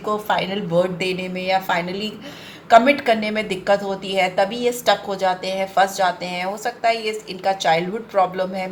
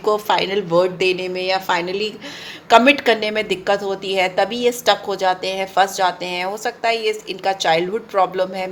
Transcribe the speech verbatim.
को final word देने में या फाइनली कमिट करने में दिक्कत होती है, तभी ये स्टक हो जाते हैं, फंस जाते हैं। हो सकता है ये इनका चाइल्डहुड प्रॉब्लम है।